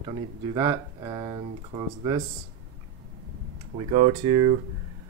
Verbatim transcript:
Don't need to do that, and close this. We go to